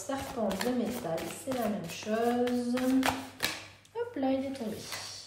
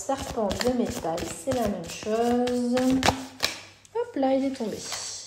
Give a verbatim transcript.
Serpent de métal, c'est la même chose. Hop là, il est tombé.